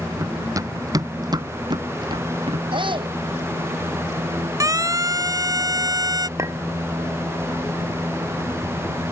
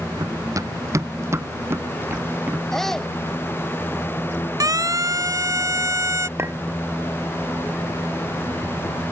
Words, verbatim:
(no speech)